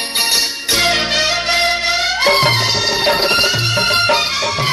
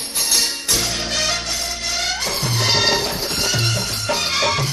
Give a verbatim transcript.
(no speech)